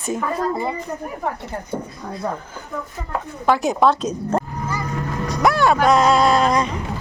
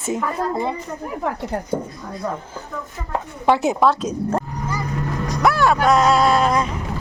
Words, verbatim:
Parke, parke. Bye bye.